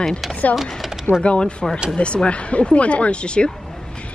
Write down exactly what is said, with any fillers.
So we're going for this one. Who wants orange tissue?